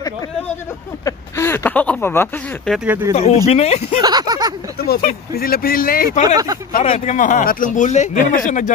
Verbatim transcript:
Tao ka pa ba? Tingnan, tingnan, tingnan. Ubi na eh. Ito mo, pisil na pisil na eh. Pare, pare, tingnan mo ha. Tatlong bule. Hindi naman siya nag